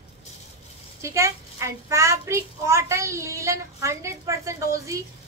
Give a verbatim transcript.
ठीक है। And fabric cotton linen hundred percent OG